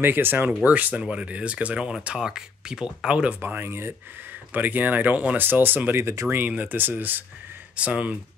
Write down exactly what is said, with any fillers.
make it sound worse than what it is, because I don't want to talk people out of buying it. But again, I don't want to sell somebody the dream that this is some